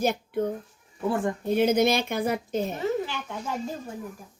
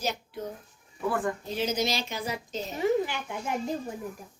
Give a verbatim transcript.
দেখতো তোমার যা এই রেটে তুমি এক হাজার টাকা এক হাজার দিব না